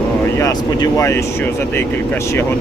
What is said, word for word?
Я сподіваюся, що за декілька ще годин